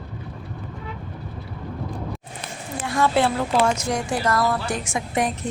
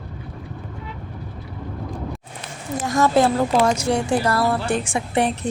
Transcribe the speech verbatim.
यहाँ पे हम लोग पहुँच गए थे गांव। आप देख सकते हैं कि